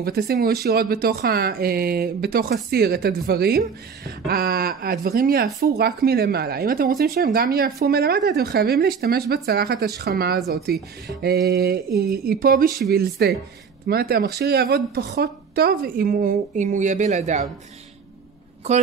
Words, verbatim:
ותשימו ישירות בתוך, ה, בתוך הסיר את הדברים, הדברים יעפו רק מלמעלה. אם אתם רוצים שהם גם יעפו מלמטה, אתם חייבים להשתמש בצלחת השכמה הזאת. היא, היא פה בשביל זה. זאת אומרת, המכשיר יעבוד פחות טוב אם הוא, אם הוא יהיה בלעדיו. כל